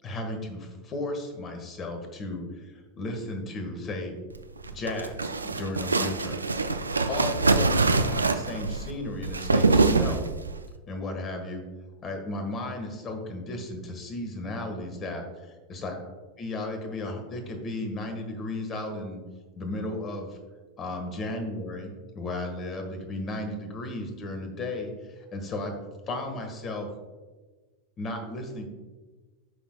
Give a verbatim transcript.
having to force myself to listen to, say, jazz during the winter, all the same scenery and the same snow and what have you. I, my mind is so conditioned to seasonalities that it's like be out. It could be a, it could be ninety degrees out in the middle of um, January where I live. It could be ninety degrees during the day, and so I found myself not listening